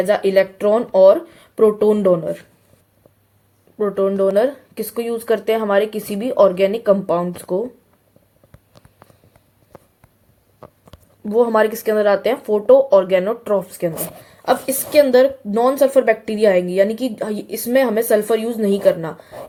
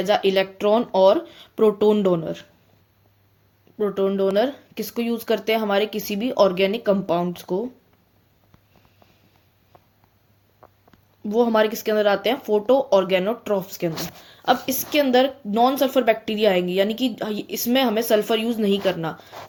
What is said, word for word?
As a electron और proton donor. Proton donor किसको use करते हैं, हमारे किसी भी ऑर्गेनिक कंपाउंड्स को, वो हमारे किसके अंदर आते हैं, फोटो ऑर्गेनोट्रॉफ्स के अंदर। अब इसके अंदर नॉन सल्फर बैक्टीरिया आएंगी, यानी कि इसमें हमें सल्फर यूज नहीं करना,